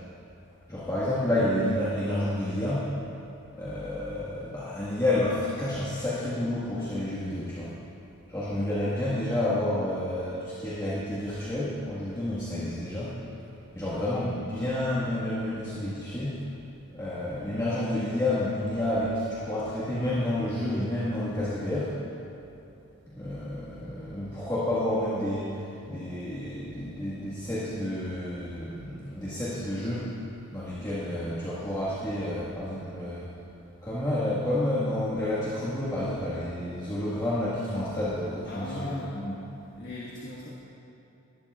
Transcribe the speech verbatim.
Genre par exemple, là, il y a les, les émergents de l'I A. Euh, bah, un I A, elle cache un sacré niveau pour sur les jeux vidéo, tu vois. Genre, je me verrais bien déjà avoir euh, tout ce qui est réalité virtuelle en jeu vidéo, même si ça existe déjà. Genre vraiment bien, bien, bien, bien solidifié. Euh, L'émergence de l'I A, une I A avec qui tu pourras traiter même dans le jeu, même dans le casque V R. Euh, pourquoi pas avoir même des, des, des, des, sets de, des sets de jeux dans lesquels euh, tu vas pouvoir acheter, euh, par exemple, euh, comme, euh, comme euh, dans Galactic Football, par exemple, les hologrammes là, qui sont en stade de promotion.